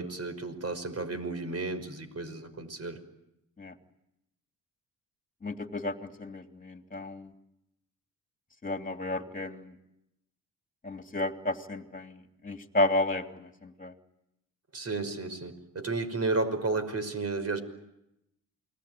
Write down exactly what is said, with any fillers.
aquilo está sempre a haver movimentos e coisas a acontecer. É, muita coisa a acontecer mesmo. E então, a cidade de Nova Iorque é, é uma cidade que está sempre em, em estado de alerta, né? Sempre a- Sim, sim, sim. Então, e aqui na Europa, qual é que foi assim a viagem?